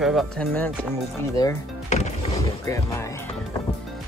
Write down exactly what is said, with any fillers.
For about ten minutes and we'll be there. So grab my